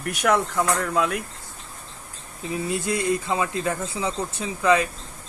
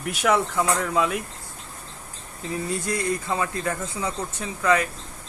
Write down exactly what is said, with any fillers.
বিশাল খামারের মালিক, তিনি নিজেই এই খামারটি দেখাশোনা করছেন প্রায়